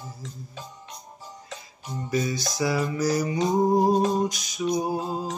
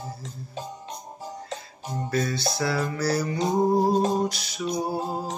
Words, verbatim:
bésame mucho.